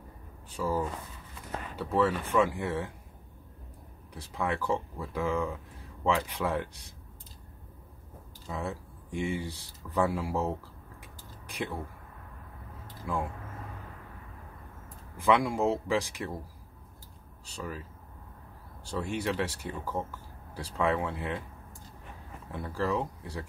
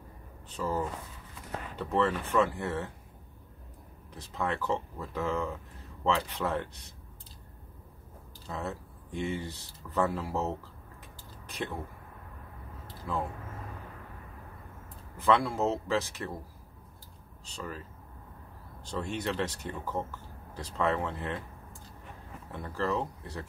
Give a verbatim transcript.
So the boy in the front here, this piecock with the white flights, right, is Vandenberg Kittel. No, Vandenberg Best Kittel. Sorry. So he's a Best Kittel cock, this pie one here, and the girl is a